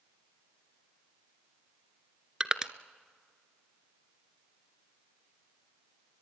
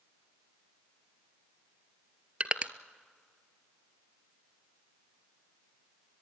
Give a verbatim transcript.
(no speech)